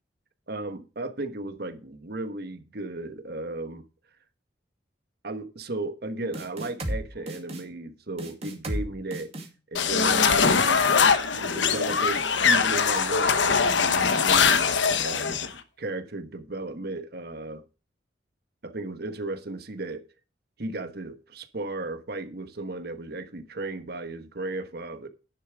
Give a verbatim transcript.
Um, I think it was like really good. Um, I, so again, I like action anime, so it gave me that. And then I also the celebrate um, character development. Uh, I think it was interesting to see that he got to spar or fight with someone that was actually trained by his grandfather.